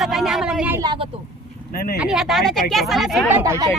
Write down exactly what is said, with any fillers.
काही आम्हाला न्याय लागतो. आणि ह्या दादाच्या केसाला सुद्धा